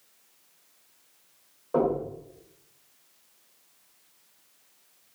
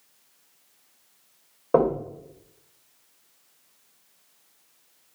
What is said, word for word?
(no speech)